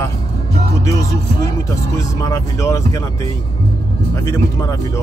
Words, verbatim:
de poder usufruir muitas coisas maravilhosas que ela tem. A vida é muito maravilhosa.